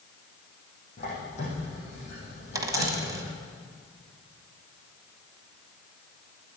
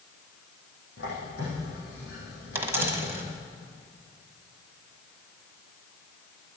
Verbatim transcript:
(no speech)